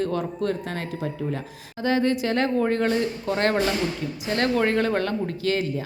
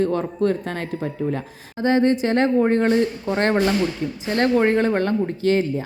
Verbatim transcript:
ഉറപ്പ് വരുത്താനായിട്ട് പറ്റൂല. അതായത് ചില കോഴികൾ കുറേ വെള്ളം കുടിക്കും, ചില കോഴികൾ വെള്ളം കുടിക്കുകയില്ല.